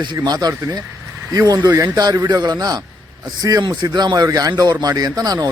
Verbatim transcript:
ಮಾತಾಡ್ತೀನಿ. ಈ ಒಂದು ಎಂಟೈರ್ ವಿಡಿಯೋಗಳನ್ನ ಸಿ ಎಂ ಸಿದ್ದರಾಮಯ್ಯ ಅವರಿಗೆ ಹ್ಯಾಂಡ್ ಓವರ್ ಮಾಡಿ ಅಂತ ನಾನು